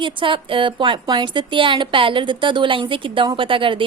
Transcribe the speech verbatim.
ਅੱਛਾ पॉइंट्स ਦਿੱਤੇ and parallel ਦਿੱਤਾ ਦੋ ਲਾਈਨਸ ਦੇ ਕਿੱਦਾਂ ਉਹ ਪਤਾ ਕਰਦੇ